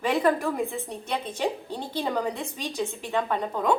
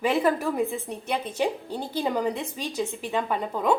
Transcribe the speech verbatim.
Welcome to Mrs Nithya kitchen. இன்னைக்கு நம்ம வந்து ஸ்வீட் ரெசிபி தான் பண்ண போகிறோம்.